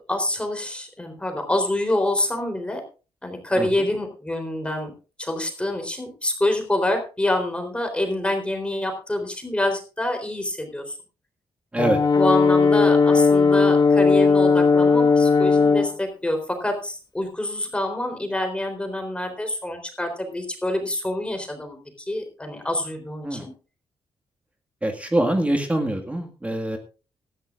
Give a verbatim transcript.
Az çalış eee, pardon, az uyuyor olsam bile, hani, Hı hı. kariyerin yönünden çalıştığın için psikolojik olarak bir yandan da elinden geleni yaptığın için birazcık daha iyi hissediyorsun. Evet. Bu anlamda aslında kariyerine odaklanman psikolojini destekliyor. Fakat uykusuz kalman ilerleyen dönemlerde sorun çıkartabilir. Hiç böyle bir sorun yaşadın mı peki, hani, az uyuduğun Hımm. için? Ya, şu an yaşamıyorum. Eee